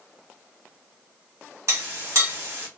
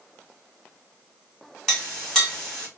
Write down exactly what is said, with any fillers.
(no speech)